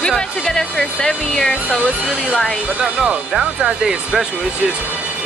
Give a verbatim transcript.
We've been together for seven years, so it's really like... But no, no, Valentine's Day is special. It's just...